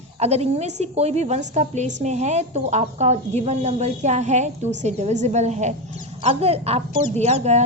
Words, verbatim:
अगर इनमें से कोई भी वंस का प्लेस में है तो आपका गिवन नंबर क्या है, टू से डिविजिबल है। अगर आपको दिया गया